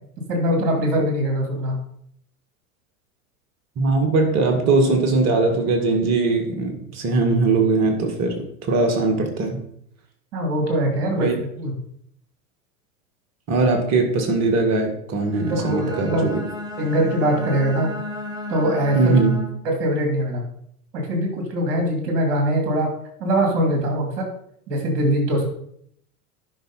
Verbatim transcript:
तो फिर मैं उतना प्रीफर भी नहीं करता सुनना। हाँ बट अब तो सुनते सुनते आदत हो गया, जेंजी से हम हम लोग हैं तो फिर थोड़ा आसान पड़ता है। हाँ वो तो है खैर बट। वही। और आपके पसंदीदा गायक कौन है, देखो संगीतकार जो भी? मतलब सिंगर की बात करेगा ना, तो ऐसा तो हम्म। फेवरेट नहीं है मेरा। बट फिर भी कुछ लोग हैं जिनके मैं गाने थोड़ा मतलब हाँ सुन लेता हूँ अक्सर, जैसे दिलजीत दोसांझ।